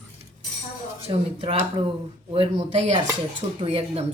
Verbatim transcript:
જો મિત્રો આપણું ઓરમું તૈયાર છે, છૂટું એકદમ